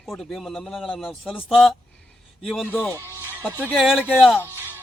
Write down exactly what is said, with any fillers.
ಕೋಟಿ ಭೀಮ ನಮನಗಳನ್ನು ಸಲ್ಲಿಸ್ತಾ ಈ ಒಂದು ಪತ್ರಿಕೆ ಹೇಳಿಕೆಯ